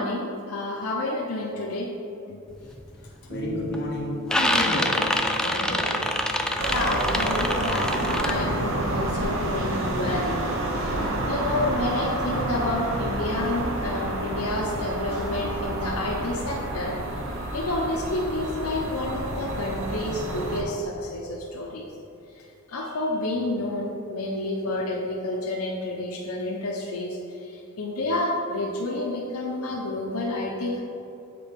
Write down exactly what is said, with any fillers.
Morning. Uh, how are you doing today? Very good morning. I'm doing well. Yeah, thank you for asking. I'm also doing well. So, when I think about India and India's development in the I T sector, it honestly feels like one of the country's biggest success stories. After being known mainly for agriculture and traditional industries, India gradually became a global I T hub